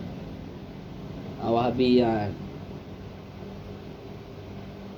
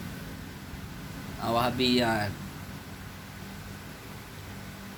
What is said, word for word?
Ang Wahabiyan.